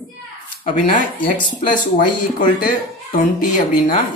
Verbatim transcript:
அப்படின்னா x plus y equal to twenty அப்படின்னா